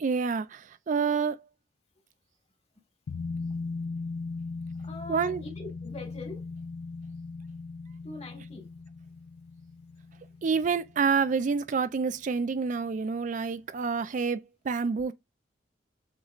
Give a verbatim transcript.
Yeah. Uh, Uh, one Eating veggie two ninety. even uh, Virgin's clothing is trending now. You know, like uh, hair bamboo